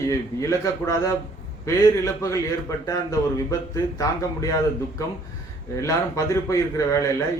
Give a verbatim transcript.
இழக்கக்கூடாத பேரிழப்புகள் ஏற்பட்ட அந்த ஒரு விபத்து, தாங்க முடியாத துக்கம், எல்லாரும் பதறிப்போய் இருக்கிற வேலையில்